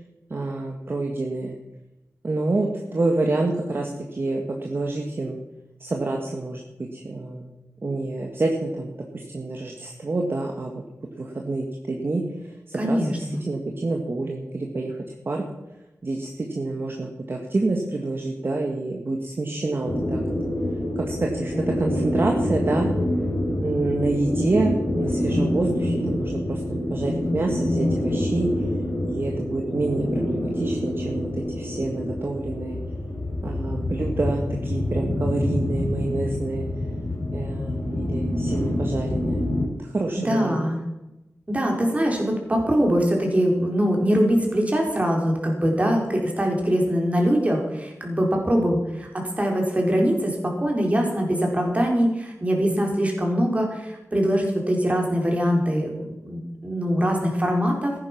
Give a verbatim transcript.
а, пройденные. Ну, вот твой вариант как раз-таки предложить им собраться, может быть, а, не обязательно там, допустим, на Рождество, да, а вот будут выходные какие-то дни, собраться, Конечно. действительно пойти на боулинг или поехать в парк, где действительно можно какую-то активность предложить, да, и будет смещена вот так вот, как сказать, их эта концентрация, да, м, на еде, на свежем воздухе, там можно просто пожарить мясо, взять овощей, и это будет менее проблематично, чем вот эти все наготовленные а, блюда, такие прям калорийные, майонезные э, или сильно пожаренные. Это хороший вариант. Да, да, ты знаешь, вот попробуй все-таки, ну, не рубить с плеча сразу, как бы, да, к- ставить крест на на людях, как бы попробуй отстаивать свои границы спокойно, ясно, без оправданий, не объяснять слишком много, предложить вот эти разные варианты, ну, разных форматов,